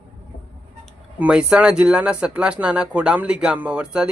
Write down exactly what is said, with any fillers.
મહેસાણા જિલ્લાના સતલાસનાના ખોડામલી ગામમાં વરસાદી